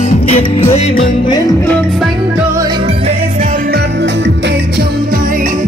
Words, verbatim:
tiệc cưới mừng nguyên hương xanh đôi lễ ra mắt tay trong tay